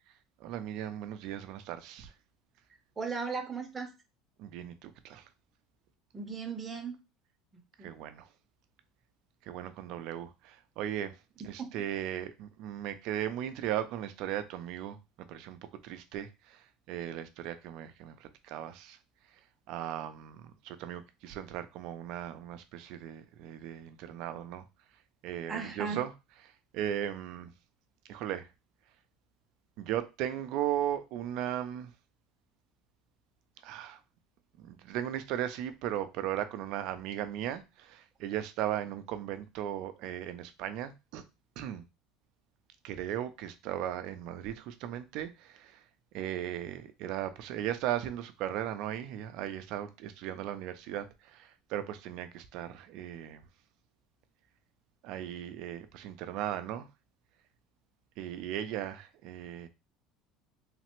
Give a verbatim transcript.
Hola Miriam, buenos días, buenas tardes. Hola, hola, ¿cómo estás? Bien, ¿y tú qué tal? Bien, bien. Qué bueno, qué bueno con W. Oye, este, m- me quedé muy intrigado con la historia de tu amigo, me pareció un poco triste eh, la historia que me, que me platicabas. Am, sobre tu amigo que quiso entrar como una, una especie de, de- de internado, ¿no? Eh, Ajá, religioso. Em, Híjole, yo tengo una, tengo una historia así, pero, pero era con una amiga mía. Ella estaba en un convento eh, en España. Creo que estaba en Madrid justamente. Eh, era, pues ella estaba haciendo su carrera, ¿no? Ahí, ella, ahí estaba estudiando en la universidad, pero pues tenía que estar eh, ahí, eh, pues internada, ¿no? Y, y ella, eh,